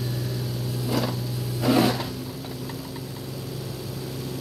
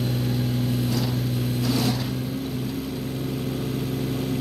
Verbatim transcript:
(no speech)